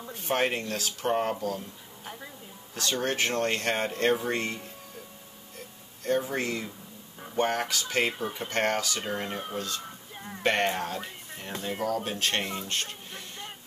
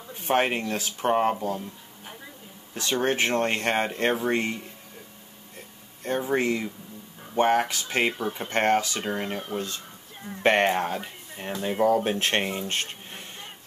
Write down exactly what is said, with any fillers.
fighting this problem. This originally had every every wax paper capacitor in it was bad, and they've all been changed.